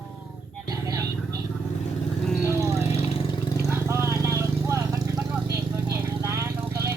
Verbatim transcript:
อืมเพราะว่านั่งรถพ่วงมันมันรถเด็กรถเย็นนะหนูก็เลย